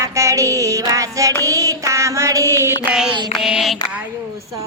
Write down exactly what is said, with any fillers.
કાકડી વાસળી કામડી થઈને ગાયું